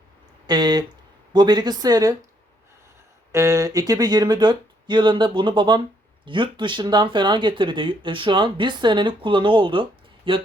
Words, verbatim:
Ee, bu bilgisayarı e, iki bin yirmi dört yılında bunu babam yurt dışından falan getirdi. E, şu an bir senelik kullanımı oldu.